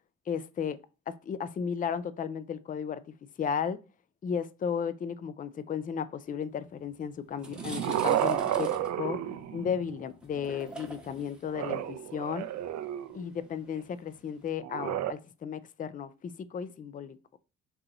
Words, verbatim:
este, asimilaron totalmente el código artificial y esto tiene como consecuencia una posible interferencia en su cambio en su cambio un debil, debilitamiento de la intuición y dependencia creciente a- al sistema externo, físico y simbólico.